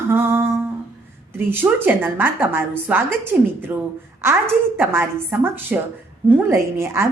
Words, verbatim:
હા ત્રિશુળ ચેનલમાં તમારું સ્વાગત છે મિત્રો. આજે તમારી સમક્ષ હું લઈને આવી